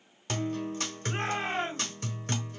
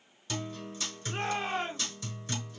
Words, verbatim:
(no speech)